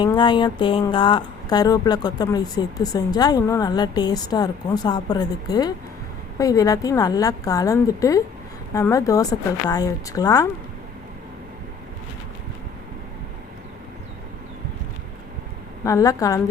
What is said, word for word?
வெங்காயம், தேங்காய், கருவேப்பிலை, கொத்தமல்லி சேர்த்து செஞ்சால் இன்னும் நல்லா டேஸ்ட்டாக இருக்கும் சாப்பிட்றதுக்கு. இப்போ இது எல்லாத்தையும் நல்லா கலந்துட்டு நம்ம தோசைக்கல் காய வச்சுக்கலாம். நல்லா கலந்து